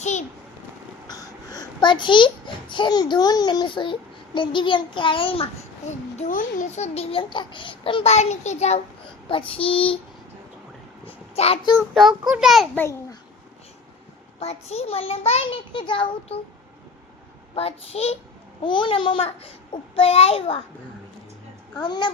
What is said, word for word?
પછી છે ધૂન ને મીસો ને દિવ્યાંગ કે આયામાં ધૂન મીસો દિવ્યાંગ કે પણ બહાર નીકળી જાવ પછી ચાચુ ક્રોકોડાઇલ બન્યા પછી મને બહાર નીકળી જાવ તું પછી હું ને મમ્મા ઉપર આવ્યા અમને